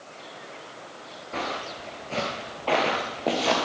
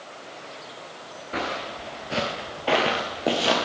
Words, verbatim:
(no speech)